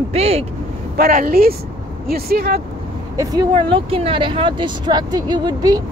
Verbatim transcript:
big, but at least you see how, if you were looking at it, how distracted you would be.